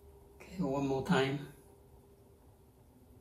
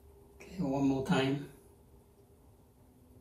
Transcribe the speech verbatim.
Okay, one more time.